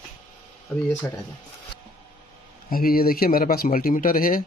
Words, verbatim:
अभी ये सेट आ जाए। अभी ये देखिए मेरे पास मल्टीमीटर है